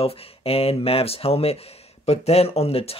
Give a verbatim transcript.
and Mav's helmet. But then on the